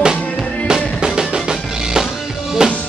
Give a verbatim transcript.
(no speech)